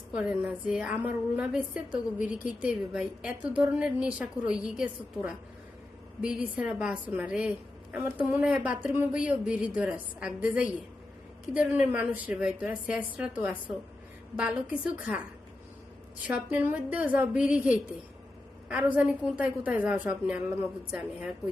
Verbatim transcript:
করে না যে আমার উলনা বেচছে তোকে বিড়ি খেতে হবে ভাই। এত ধরনের নেশাখোর হয়ে গেছো তোরা, বিড়ি ছাড়া বাঁচো না রে। আমার তো মনে হয় বাথরুমে বইও বিড়ি ধরাস আগদে যাইয়ে। কি ধরনের মানুষ রে ভাই তোরা, শেষরা তো আসো। ভালো কিছু খা, স্বপ্নের মধ্যেও যাও বিড়ি খেতে, আরো জানি কোথায় কোথায় যাও স্বপ্নে, আল্লাহ মাহবুব জানে। হ্যাঁ কই